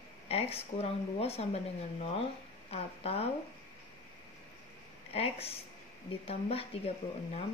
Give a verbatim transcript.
X kurang dua sama dengan nol, atau X ditambah tiga puluh enam